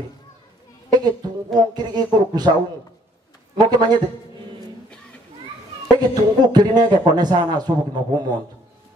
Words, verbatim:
Ege tungu kirigi kuru kusaungu. Moke manyete. Ege tungu kirine ege kone sana subu kimokumonto.